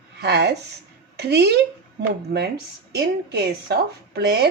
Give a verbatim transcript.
has three movements in case of plain